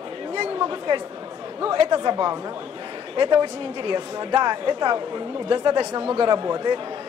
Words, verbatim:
Я не могу сказать, ну, это забавно, это очень интересно. Да, это ну, достаточно много работы.